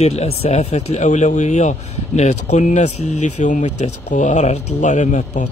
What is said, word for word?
الاسعافات الاولويه، نعتقوا الناس اللي فيهم يتعتقوا، راه عرض الله على ما